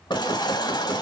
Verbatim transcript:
(no speech)